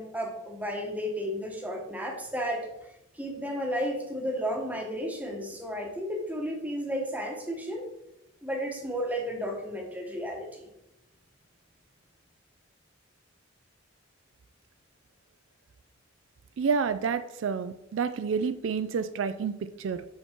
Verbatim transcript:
up while they take the short naps that keep them alive through the long migrations. So I think it truly feels like science fiction, but it's more like a documented reality. Yeah, that's uh, that really paints a striking picture.